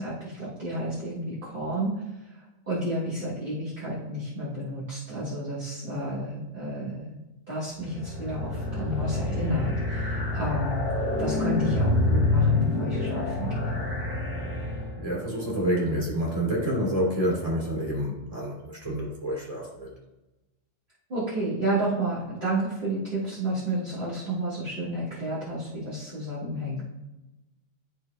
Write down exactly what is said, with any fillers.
App, ich glaube, die heißt irgendwie Calm und die habe ich seit Ewigkeiten nicht mehr benutzt. Also das, äh, äh da hast mich jetzt wieder auf an was erinnert. Ähm, das könnte ich auch gut machen, bevor ich schlafen gehe. Ja, versuch's einfach regelmäßig. Mach den Wecker und sag: „Okay, dann fange ich dann eben an, 'ne Stunde bevor ich schlafen will.“ Okay, ja, doch mal danke für die Tipps und dass du mir das alles noch mal so schön erklärt hast, wie das zusammenhängt.